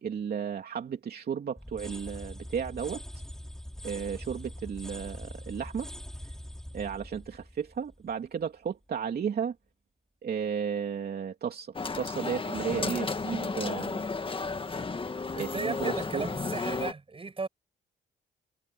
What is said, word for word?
ال- حبة الشوربة بتوع البتاع دوت آه، شوربة ال- اللحمة، آه، علشان تخففها. بعد كده تحط عليها آه، طصة الطصة ديت اللي هي ايه، تجيب آه، ايه يا تجيب ابني ده الكلام السهل ده؟ ايه طب